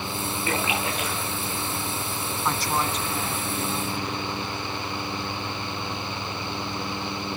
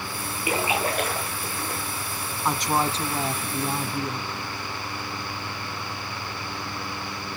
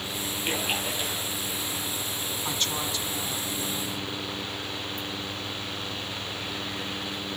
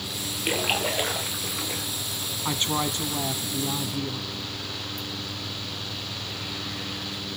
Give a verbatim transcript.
I try to uh,